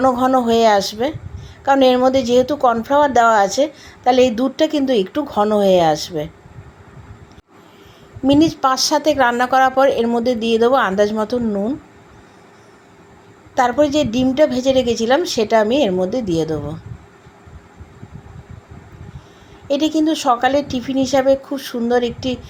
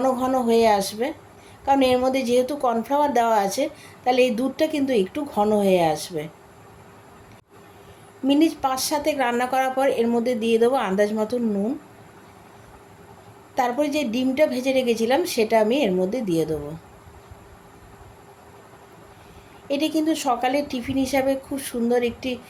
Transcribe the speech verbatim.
ঘন ঘন হয়ে আসবে, কারণ এর মধ্যে যেহেতু কর্নফ্লাওয়ার দেওয়া আছে তাহলে এই দুধটা কিন্তু একটু ঘন হয়ে আসবে। মিনিট পাঁচ সাতেক রান্না করার পর এর মধ্যে দিয়ে দেবো আন্দাজ মতন নুন। তারপরে যে ডিমটা ভেজে রেখেছিলাম সেটা আমি এর মধ্যে দিয়ে দেবো। এটি কিন্তু সকালের টিফিন হিসাবে খুব সুন্দর একটি